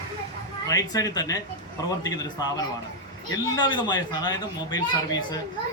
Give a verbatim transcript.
Right സൈഡിൽ തന്നെ പ്രവർത്തിക്കുന്ന ഒരു സ്ഥാപനമാണ്. എല്ലാവിധമായ അതായത് മൊബൈൽ സർവീസ്,